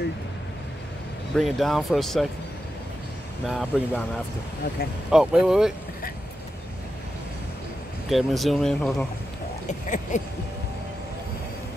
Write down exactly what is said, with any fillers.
Bring it down for a second. Nah, I'll bring it down after. Okay. Oh, wait, wait, wait. Okay, let me zoom in. Hold on.